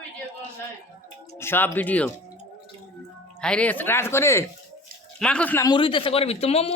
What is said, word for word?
সব video high রে রাজ করে মাখস না মুড়িতেছে করে ভিতর